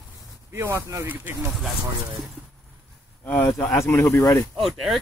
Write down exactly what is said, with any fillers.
Vito wants to know if you can pick him up for that cardio later. Uh, so ask him when he'll be ready. Oh, Derek?